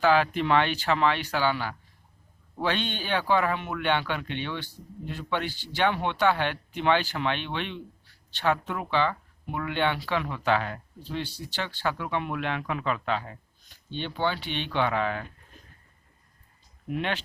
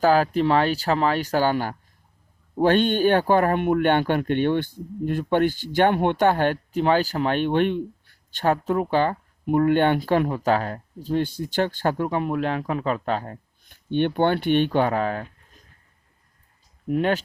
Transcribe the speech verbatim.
तिमाही छमाही सालाना, वही एक और है मूल्यांकन के लिए। वो जो परीक्षा होता है तिमाही छमाही, वही छात्रों का मूल्यांकन होता है, इसमें शिक्षक छात्रों का मूल्यांकन करता है। ये पॉइंट यही कह रहा है। नेक्स्ट